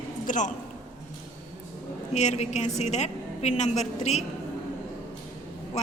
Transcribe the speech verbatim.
ground. Here we can see that pin number three.